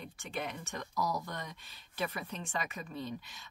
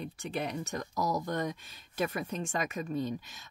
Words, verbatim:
to get into all the different things that could mean.